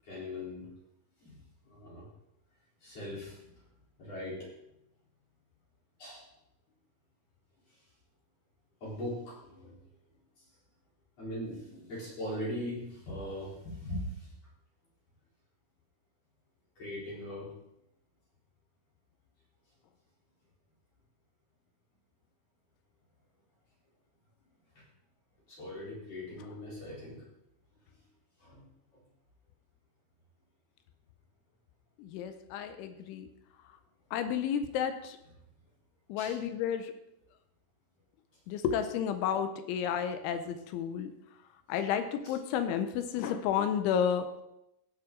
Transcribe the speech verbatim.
can even uh, self write a book. I mean, it's already uh, creating a it's already creating a mess, I think. Yes, I agree. I believe that while we were discussing about A I as a tool, I'd like to put some emphasis upon the